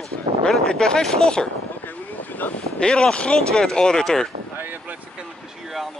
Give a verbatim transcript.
Ik ben geen vlogger. Oké, okay, hoe noemt u dat? Eerder een grondwetauditor. Hij blijft er kennelijk plezier aan.